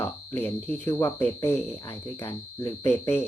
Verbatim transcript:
เหรียญที่ชื่อว่าเปเป้ เอ ไอ ด้วยกันหรือเปเป้